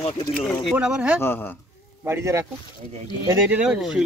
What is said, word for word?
আমাকে দিল কোন আবার হ্যাঁ হ্যাঁ বাড়িতে রাখো এই যে এই যে